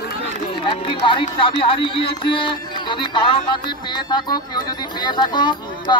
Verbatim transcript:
একটি গাড়ির চাবি হারিয়ে গিয়েছে, যদি কারোর কাছে পেয়ে থাকো, কেউ যদি পেয়ে থাকো তা